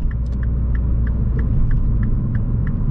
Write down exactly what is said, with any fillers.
(no speech)